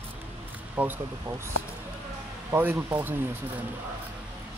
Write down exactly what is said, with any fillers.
पाऊस कर दो, पाऊस पाऊस एक मिनट, पाऊस नहीं है इसमें रहने।